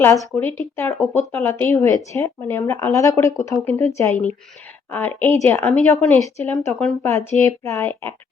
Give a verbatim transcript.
Class করি ঠিক তার ওপরতলাতেই হয়েছে, মানে আমরা আলাদা করে কোথাও কিন্তু যাইনি। আর এই যে আমি যখন এসেছিলাম তখন বাজে প্রায় একটা